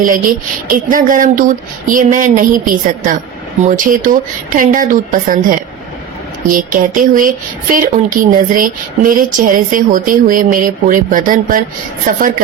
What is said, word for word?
लगे, इतना गर्म दूध ये मैं नहीं पी सकता, मुझे तो ठंडा दूध पसंद है। ये कहते हुए फिर उनकी नजरें मेरे चेहरे से होते हुए मेरे पूरे बदन पर सफर